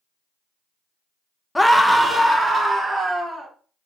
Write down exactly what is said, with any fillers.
(no speech)